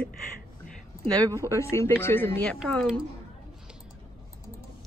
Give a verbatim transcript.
Never before seen pictures of me at prom.